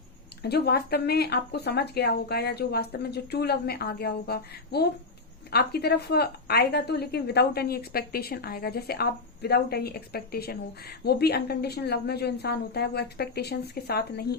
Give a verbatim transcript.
जो वास्तव में आपको समझ गया होगा या जो वास्तव में जो ट्रू लव में आ गया होगा वो आपकी तरफ आएगा, तो लेकिन विदाउट एनी एक्सपेक्टेशन आएगा, जैसे आप विदाउट एनी एक्सपेक्टेशन हो। वो भी अनकंडीशनल लव में जो इंसान होता है वो एक्सपेक्टेशंस के साथ नहीं